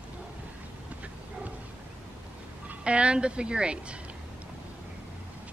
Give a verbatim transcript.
And the figure eight.